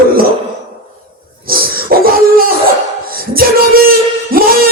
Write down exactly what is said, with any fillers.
করলাম। ও আল্লাহ, যে নবী